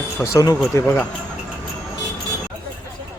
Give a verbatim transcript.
फसवणूक होते बघा.